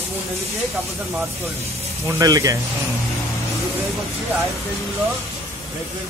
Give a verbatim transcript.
మూడు నెలలకే కంపల్సరీ మార్చుకోండి. మూడు నెలలకే రేపు వచ్చి ఆయిల్ చేంజ్లో